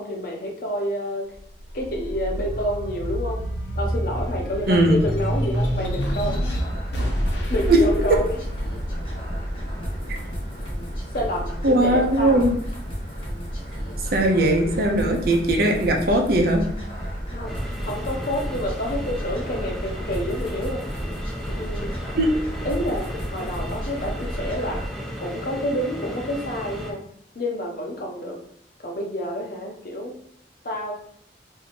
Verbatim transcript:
Thì mày phải coi uh, cái chị uh, bê tô nhiều đúng không? Tao xin lỗi mày coi cái ừ. Đừng nói gì hết, mày đừng coi. Đừng vô coi. Sai lầm, chưa đẹp tao. Sao vậy? Sao nữa? Chị chị đó gặp phốt gì hả? Không, không có phốt nhưng mà có cái cơ sở càng ngày càng kỳ đó mình hiểu không? Ý là hồi đầu bác sĩ đã chia sẻ là cũng có cái đúng cũng có cái sai thôi, nhưng mà vẫn còn được. Còn bây giờ hả, kiểu tao